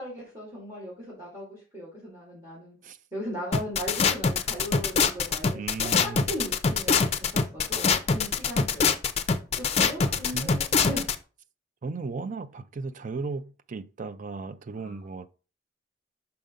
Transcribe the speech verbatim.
알겠어. 정말 여기서 나가고 싶어. 여기서 나는 나는 여기서 나가는 날 위해서 나는 자유로움을 누려봐야 돼. 똑같은 음. 느낌이었었고 그 시간대. 그리고 음. 저는 워낙 밖에서 자유롭게 있다가 들어온 것